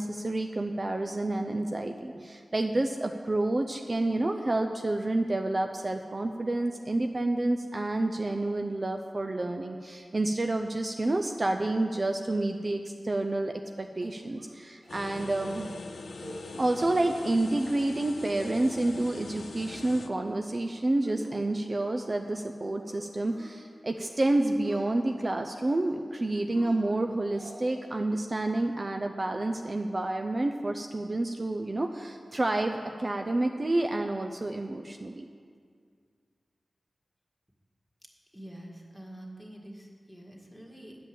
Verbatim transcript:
unnecessary comparison and anxiety. Like this approach can, you know, help children develop self confidence, independence, and genuine love for learning instead of just, you know, studying just to meet the external expectations. And um, also, like integrating parents into educational conversation just ensures that the support system extends beyond the classroom, creating a more holistic understanding and a balanced environment for students to, you know, thrive academically and also emotionally. Yes, uh, I think it is. Yeah, it's really